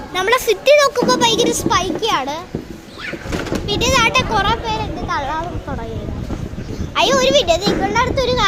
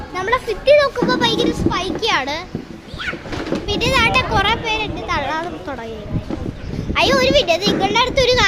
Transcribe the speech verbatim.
നമ്മളെ ഫിറ്റ് നോക്കുമ്പോൾ ഭയങ്കര സ്പൈക്കിയാണ്. പിന്നെ നാട്ടെ കുറെ പേര് എന്നെ തള്ളാൻ തുടങ്ങി. അയ്യോ ഒരു മിനിറ്റ്, നിങ്ങളുടെ അടുത്ത് ഒരു